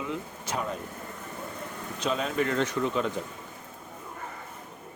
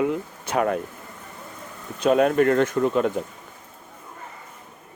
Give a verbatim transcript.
ছাড়াই। চলেন ভিডিওটা শুরু করা যাক।